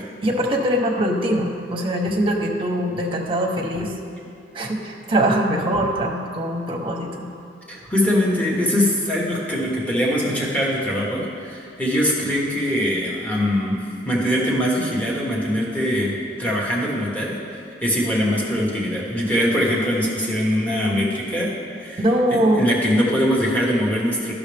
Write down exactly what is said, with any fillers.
Y aparte tú eres más productivo, o sea, yo siento que tú descansado, feliz, trabajas mejor, tra- con un propósito. Justamente, eso es algo que lo que peleamos mucho acá en el trabajo. Ellos creen que am, mantenerte más vigilado, mantenerte trabajando como tal, es igual a más productividad. Literal, por ejemplo, nos pusieron una métrica en en la No, que no podemos dejar de mover nuestro